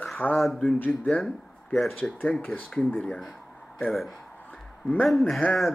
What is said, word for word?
Haddün cidden gerçekten keskindir yani. Evet. Men hâ